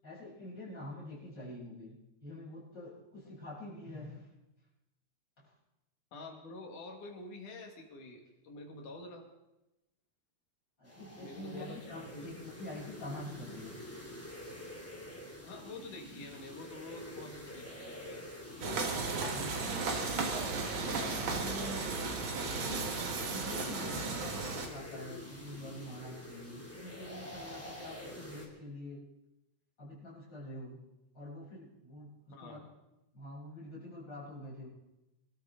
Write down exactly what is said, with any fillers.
ऐसे इंडियन ना हमें देखनी चाहिए मूवीज। ये हमें बहुत कुछ सिखाती भी है। हाँ ब्रो, और कोई मूवी है ऐसी कोई तो मेरे को बताओ जरा। एक मेरे को तो मूवी बहुत आई थी अच्छा। एक मूवी आई थी कहानी करके। हाँ वो तो देखी है मैंने, वो तो वो तो बहुत अच्छी है। उसमें एक मूवी में ऐसा दिखाता है कि वर्ग मारा है कोई, उसमें मतलब ये समझाता है कि आप कैसे देश के लिए अब इतना कुछ कर रहे हो। और वो फिर वो उसके हाँ बाद हाँ वो वीरगति को भी प्राप्त हो गए थे।